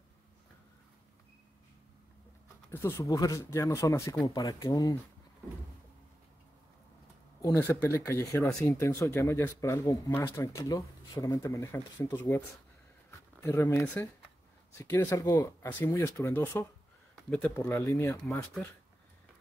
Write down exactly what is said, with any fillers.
Estos subwoofers ya no son así como para que un un S P L callejero así intenso, ya no, ya es para algo más tranquilo. Solamente manejan trescientos watts R M S. Si quieres algo así muy estruendoso, vete por la línea Master.